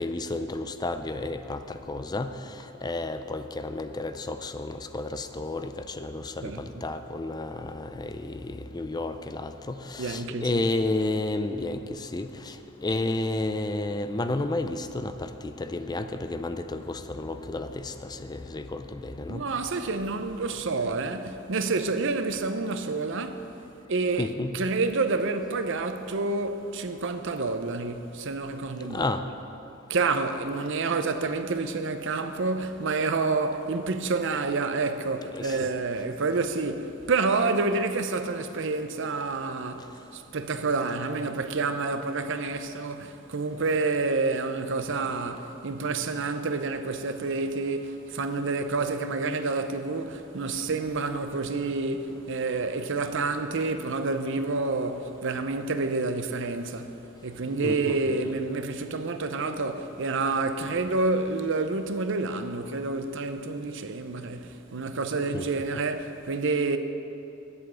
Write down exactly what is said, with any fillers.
visto dentro lo stadio è un'altra cosa. Eh, poi chiaramente Red Sox sono una squadra storica, c'è una grossa rivalità con uh, i New York e l'altro, Yankees, e, Yankees sì. E, ma non ho mai visto una partita di N B A, anche perché mi hanno detto che costano l'occhio dalla testa, se, se ricordo bene, no? Ma sai che non lo so, eh? Nel senso, io ne ho vista una sola e credo di aver pagato cinquanta dollari, se non ricordo bene. Ah. Chiaro, non ero esattamente vicino al campo, ma ero in piccionaia, ecco, eh, quello sì. Però devo dire che è stata un'esperienza spettacolare, almeno per chi ama la pallacanestro. Comunque è una cosa impressionante vedere questi atleti fanno delle cose che magari dalla tivù non sembrano così eh, eclatanti, però dal vivo veramente vedi la differenza. E quindi mi, mi è piaciuto molto, tra l'altro era credo l'ultimo dell'anno, credo il trentuno dicembre, una cosa del genere, quindi